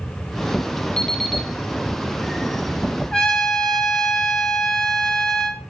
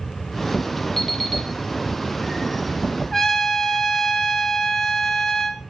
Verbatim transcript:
(no speech)